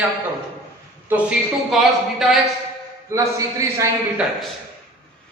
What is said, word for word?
याद करो तो सी to cos beta x plus C three sin beta x